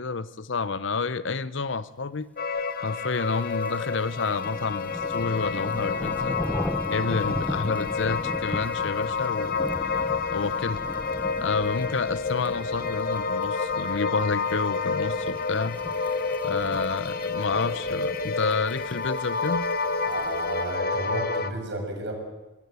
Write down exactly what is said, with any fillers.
كده بس صعب. انا اي أي نزوم مع صحابي حرفيا اقوم داخل يا باشا على مطعم سوري ولا مطعم البيتزا، جايب لي احلى بيتزا تشيكن رانش يا باشا و- وواكلها. آه ممكن اقسمها انا وصاحبي مثلا في النص، نجيب واحده كبيره وفي النص وبتاع. آه ما اعرفش انت ليك في البيتزا وكده. آه، جربت البيتزا قبل كده.